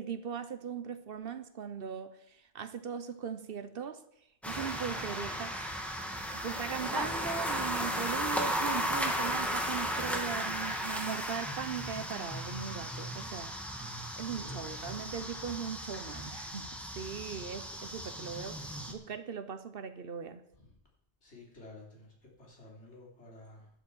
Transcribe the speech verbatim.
El tipo hace todo un performance cuando hace todos sus conciertos. Eso no puede creer, está, está cantando y entre líneas, pum, pum, pum, hace una estrella, una mortal pan y cae parado, como un gato. O sea, es un show, realmente el tipo es un showman. Sí, es súper, te lo voy a buscar y te lo paso para que lo veas. Sí, claro, tienes que pasármelo para,